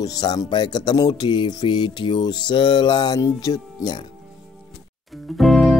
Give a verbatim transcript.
Sampai ketemu di video selanjutnya.